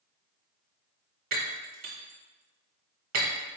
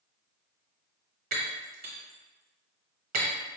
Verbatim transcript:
(no speech)